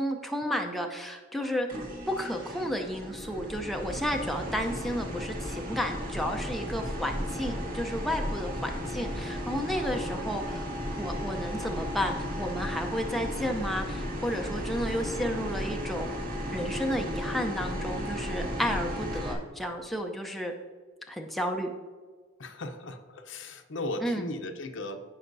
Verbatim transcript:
充满着就是不可控的因素。就是我现在主要担心的不是情感，主要是一个环境，就是外部的环境。然后那个时候我我能怎么办？我们还会再见吗？或者说真的又陷入了一种人生的遗憾当中，就是爱而不得这样，所以我就是很焦虑。那我听你嗯。的这个